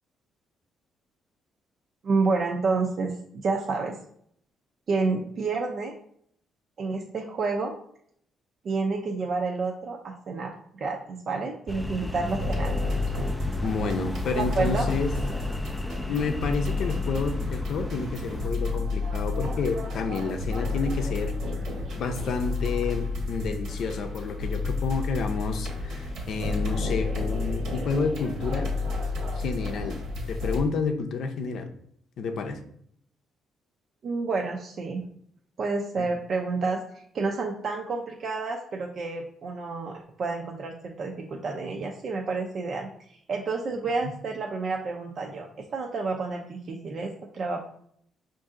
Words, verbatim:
Mm, Bueno, entonces, ya sabes, quien pierde en este juego tiene que llevar al otro a cenar gratis, ¿vale? Tiene que invitarlo a cenar, Bueno, pero ¿de acuerdo? entonces me parece que el juego, el juego tiene que ser un poquito complicado porque también la cena tiene que ser bastante deliciosa, por lo que yo propongo que hagamos, eh, no sé, un, un juego de cultura general, de preguntas de cultura general. ¿Qué te parece? Mm, Bueno, sí. Puede ser preguntas que no sean tan complicadas, pero que uno pueda encontrar cierta dificultad en ellas. Sí, me parece ideal. Entonces voy a hacer la primera pregunta yo. Esta no te la voy a poner difícil, ¿eh? Esta te la voy a